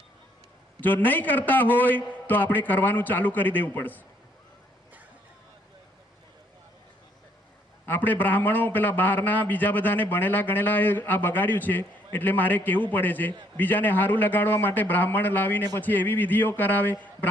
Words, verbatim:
જો નહીં કરતા હોય તો આપણે કરવાનું ચાલુ કરી દેવું પડશે. આપણે બ્રાહ્મણો પેલા બહારના બીજા બધાને ભણેલા ગણેલા આ બગાડ્યું છે એટલે મારે કહેવું પડે છે. બીજાને હારું લગાડવા માટે બ્રાહ્મણ લાવીને પછી એવી વિધિઓ કરાવે.